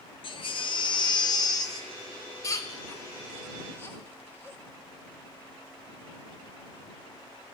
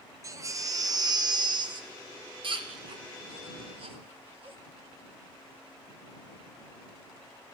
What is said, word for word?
(no speech)